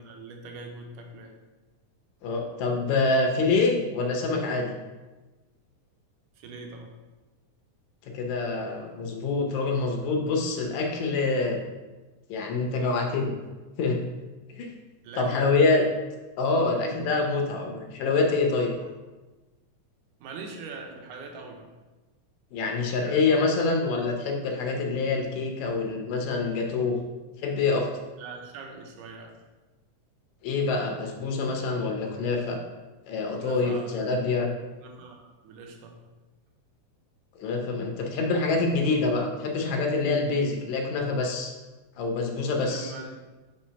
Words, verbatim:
اللي انت جاي كنت تاكله يعني. اه طب آه، فيليه ولا سمك عادي؟ فيليه طبعا. انت كده مظبوط، راجل مظبوط. بص الاكل يعني انت جوعتني. طب الاكل ده. حلويات. اه الاكل ده متعة والله. حلويات ايه طيب؟ ماليش في الحلويات قوي. يعني شرقية مثلا ولا تحب الحاجات اللي هي الكيكة ومثلا جاتوه؟ تحب ايه اكتر؟ لا شرقي شويه اكتر. ايه بقى، بسبوسة مثلا ولا كنافة؟ آه، قطايف، كنافه. زلابيا؟ كنافه بالقشطه. كنافة. ما انت بتحب الحاجات الجديدة بقى، ما بتحبش الحاجات اللي هي البيزك اللي هي كنافة بس او بسبوسة بس؟ ما